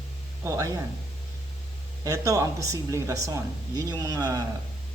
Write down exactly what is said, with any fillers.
O, ayan. Ito ang posibleng rason. Yun yung mga